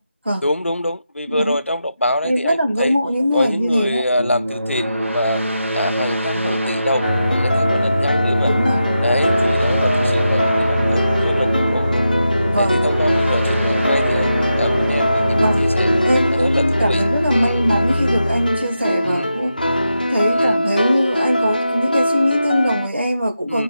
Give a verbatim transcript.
Vâng. Đúng, đúng, đúng. Vì vừa Đấy. rồi trong đọc báo đấy thì Em rất anh là cũng ngưỡng thấy mộ những có người những như thế người, đấy. à, làm từ thiện mà cả hàng trăm hàng tỷ đồng mà người ta còn ẩn danh nữa mà. Đúng rồi. Đấy, thì đó là thực sự là những cái động tác rất là ngưỡng mộ luôn. Thế thì Vâng. thông qua cuộc trò chuyện ngày hôm nay thì anh cũng cảm ơn em vì những cái Vâng, chia sẻ em rất là cũng thú cảm vị. thấy rất là may mắn khi được anh chia sẻ và Ừm. cũng thấy cảm thấy như anh có những cái suy nghĩ tương đồng với em và cũng có Ừm.